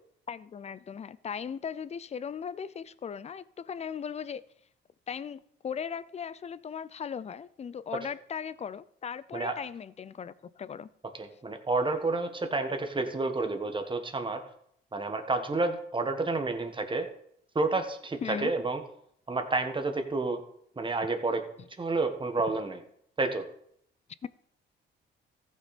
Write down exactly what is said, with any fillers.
একদম একদম, হ্যাঁ টাইমটা যদি সেরম ভাবে ফিক্স করো না, একটুখানি আমি বলবো যে টাইম করে রাখলে আসলে তোমার ভালো হয়, কিন্তু বাট অর্ডারটা আগে করো, মানে তারপরে টাইম মেনটেন করার চেষ্টা করো। ওকে, মানে অর্ডার করে হচ্ছে টাইমটাকে ফ্লেক্সিবল করে দেবো যাতে হচ্ছে আমার মানে আমার কাজগুলো অর্ডারটা যেন মেনটেন থাকে, ফ্লোটা ঠিক হুম থাকে হুম। এবং আমার টাইমটা যাতে একটু মানে আগে পরে কিছু হলেও কোনো প্রবলেম নেই, তাই তো?